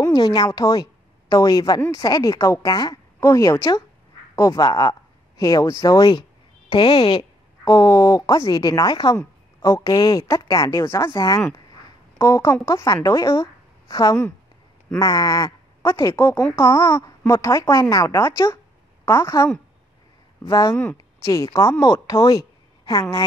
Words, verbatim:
cũng như nhau thôi. Tôi vẫn sẽ đi câu cá, cô hiểu chứ? Cô vợ, hiểu rồi. Thế cô có gì để nói không? Ok, tất cả đều rõ ràng. Cô không có phản đối ư? Không. Mà có thể cô cũng có một thói quen nào đó chứ? Có không? Vâng, chỉ có một thôi. Hàng ngày